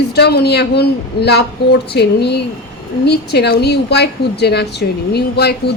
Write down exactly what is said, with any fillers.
wisdom উনি এখন লাভ করছেন, উনি নিচ্ছে না, উনি উপায় খুঁজছেন, অ্যাকচুয়ালি উনি উপায় খুঁজ